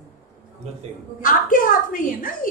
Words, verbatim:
आपके हाथ में ही है ना ये।